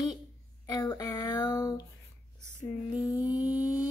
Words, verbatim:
L L sleep.